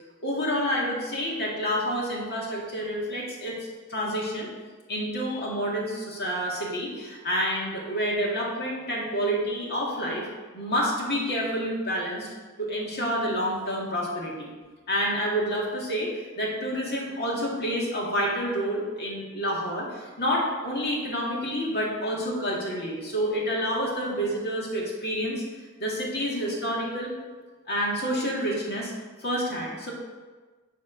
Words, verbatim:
Overall, I would say that Lahore's infrastructure reflects its transition into a modern soci- city, and where development and quality of life must be carefully balanced to ensure the long term prosperity. And I would love to say that tourism also plays a vital role in Lahore, not only economically but also culturally. So it allows the visitors to experience the city's historical and social richness firsthand. So